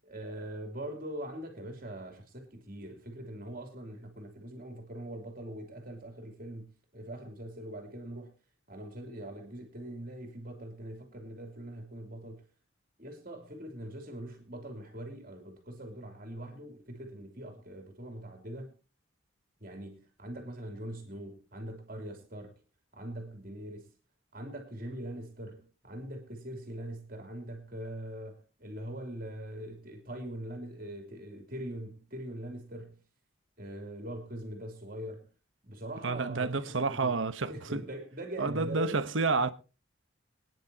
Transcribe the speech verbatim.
آه برضو عندك يا باشا شخصيات كتير. فكرة ان هو اصلا احنا كنا في الموسم الاول مفكرين هو البطل ويتقتل في اخر الفيلم، في اخر المسلسل، وبعد كده نروح على مسلسل على الجزء التاني نلاقي في بطل تاني يفكر ان ده فلان هيكون البطل. يا اسطى فكرة ان المسلسل ملوش بطل محوري او القصة بتدور على حل لوحده، فكرة ان في أق- بطولة متعددة. يعني عندك مثلا جون سنو، عندك اريا ستارك، عندك دينيريس، عندك جيمي لانستر، عندك سيرسي لانستر، عندك آه، اللي هو ال- ت- تايوين لان آه، ت- تيريون تيريون لانستر، آه، اللي هو القزم ده الصغير. اه لا، ده بصراحة ده فكرة بصراحة ال... شخصية. ده ده اه ده جامد، ده ده ده شخصية